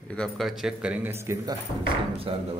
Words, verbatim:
एक आपका चेक करेंगे स्किन का, उसके अनुसार दवा